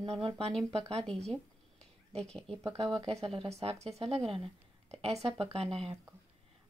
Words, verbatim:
Normal पानी में पका दीजिए। देखिए ये पका हुआ कैसा लग रहा है, साग जैसा लग रहा है ना, तो ऐसा पकाना है आपको।